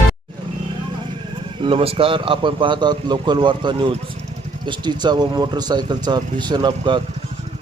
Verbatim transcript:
नमस्कार, आपण पाहतात लोकल वार्ता न्यूज. एस टीचा व मोटरसायकलचा भीषण अपघात.